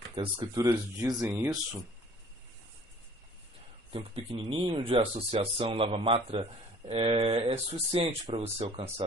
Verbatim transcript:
que as escrituras dizem isso. O tempo pequenininho de associação Lavamatra é, é suficiente para você alcançar